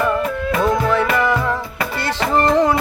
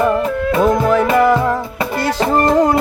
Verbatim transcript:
ও ময়না কি শুন